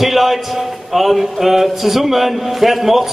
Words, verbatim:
Leute, an äh, zu summen werden wir auch